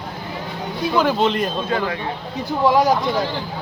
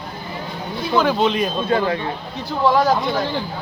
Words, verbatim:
কি করে বলি এখন কিছু বলা যাচ্ছে না।